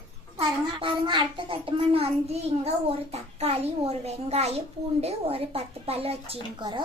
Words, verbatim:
பாருங்க பாருங்க அடுத்த கட்டுமா நான் வந்து இங்க ஒரு தக்காளி ஒரு வெங்காயம் பூண்டு ஒரு பத்து பல்லு வச்சிருக்கிறோம்.